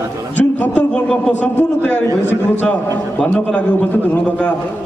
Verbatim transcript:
जुन कप्तार world कपको सम्पूर्ण तयारी भइसकेको छ भन्नको लागि उपस्थित हुनुभएका